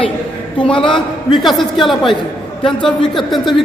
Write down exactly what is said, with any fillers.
तुम्हाला विकासच केला पाहिजे. त्यांचा विकास त्यांचा